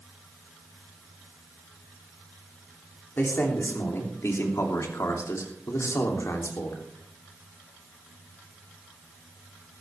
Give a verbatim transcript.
They sang this morning, these impoverished choristers, with a solemn transport.